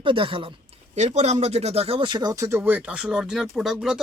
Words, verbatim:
দেখালাম। এরপরে আমরা যেটা দেখাবো সেটা হচ্ছে যে ওয়েট। আসলে অরিজিনাল প্রোডাক্টগুলোতে